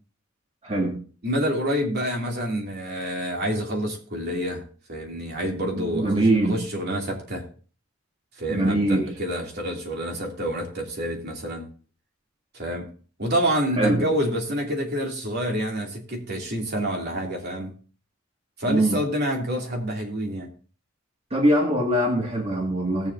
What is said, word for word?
حلو. المدى القريب بقى يعني مثلا آه، عايز اخلص الكليه فاهمني، عايز برضو اخش جميل. اخش شغلانه ثابته فاهم، ابدا جميل. كده اشتغل شغلانه ثابته ومرتب ثابت مثلا فاهم. وطبعا حلو. اتجوز، بس انا كده كده لسه صغير يعني، انا سكه عشرين سنه ولا حاجه فاهم، فلسه مم. قدامي على الجواز حبه حلوين يعني. طب يا عم والله يا عم حلو يا عم والله.